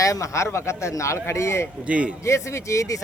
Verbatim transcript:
ਹਰ ਵਕਤ ਨਾਲ ਖੜੀ ਹੈ ਜੀ। ਜਿਸ ਵੀ ਚੀਜ਼ ਦੀ